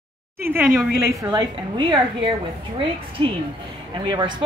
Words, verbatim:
fifteenth Annual Relay for Life, and we are here with Drake's team, and we have our